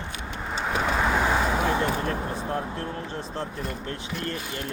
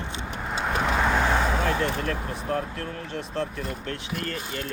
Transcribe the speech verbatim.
Mai de elektrostarterul, lângă starterul peștie, el